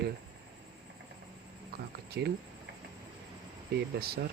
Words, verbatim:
K kecil, P besar,